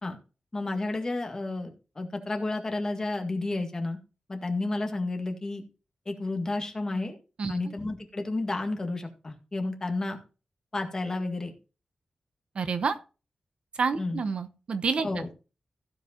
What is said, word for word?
हां. मग माझ्याकडे ज्या अ, अ, कचरा गोळा करायला ज्या दीदी यायच्या ना, मग त्यांनी मला सांगितलं, की एक वृद्धाश्रम आहे आणि हं. तर मग तिकडे तुम्ही दान करू शकता किंवा मग त्यांना वाचायला वगैरे. अरे वाह! चांगलं हं. ना मग. मग दिले का? हो.